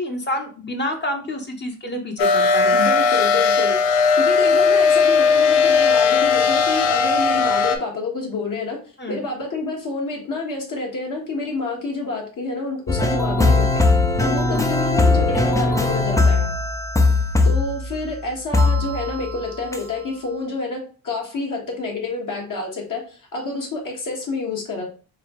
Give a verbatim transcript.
इंसान बिना काम के उसी चीज के लिए पीछे पड़ता है। बिल्कुल, बिल्कुल। क्योंकि कई बार ना ऐसा भी होता है, मैंने अपने बारे में देखा कि अगर मेरे पापा को कुछ बोल रहे हैं ना, मेरे हम्म पापा कई बार फोन में इतना व्यस्त रहते हैं ना कि मेरी माँ की जो बात की है ना उन- उसका जवाब ही नहीं देते हैं। तो वो कभी कभी ना झगड़े का कारण बन जाता है। तो फिर ऐसा जो है ना मेरे को लगता है होता है कि फोन जो है ना काफी हद तक नेगेटिव इम्पैक्ट डाल सकता है अगर उसको एक्सेस में यूज करा